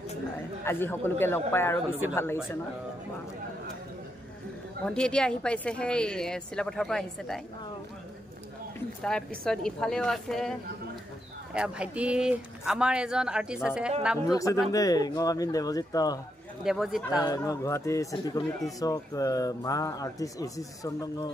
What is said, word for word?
আজি সকলোকে লগ পাই আৰু বেছি ভাল লাগিছে ন ভণ্টি এতিয়া আহি পাইছে হে চিলাপথাৰৰ পৰা আহিছে তাই তাৰ পিছত ইফালেও আছে এ ভাইটি আমাৰ এজন আৰ্টিষ্ট আছে নামটো দে আমি দেৱজিত দেৱজিত গুৱাহাটী সিটি কমিটি চক মা আৰ্টিষ্ট এসোসিয়েশন